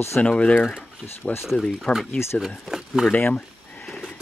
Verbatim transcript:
over there, just west of the, pardon me, east of the Hoover Dam.